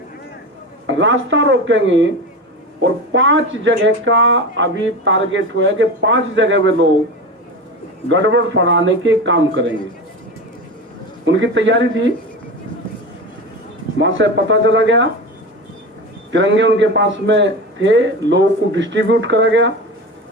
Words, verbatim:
रास्ता रोकेंगे और पांच जगह का अभी टारगेट हुआ है कि पांच जगह पे लोग गड़बड़ फैलाने के काम करेंगे। उनकी तैयारी थी, वहां से पता चला गया, तिरंगे उनके पास में थे, लोगों को डिस्ट्रीब्यूट करा गया।